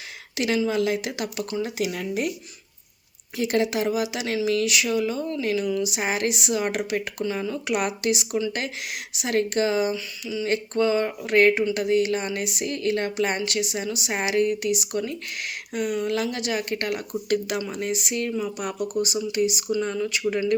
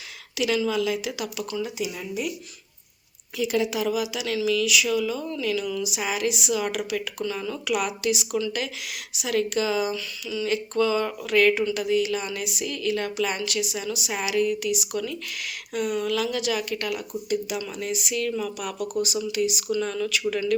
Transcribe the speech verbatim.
తినని వాళ్ళైతే తప్పకుండా తినండి. ఇక్కడ తర్వాత నేను మీషోలో నేను శారీస్ ఆర్డర్ పెట్టుకున్నాను. క్లాత్ తీసుకుంటే సరిగ్గా ఎక్కువ రేట్ ఉంటుంది ఇలా అనేసి ఇలా ప్లాన్ చేశాను. శారీ తీసుకొని లంగా జాకెట్ అలా కుట్టిద్దాం అనేసి మా పాప కోసం తీసుకున్నాను. చూడండి